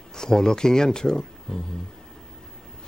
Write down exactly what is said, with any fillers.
for looking into. Mm-hmm.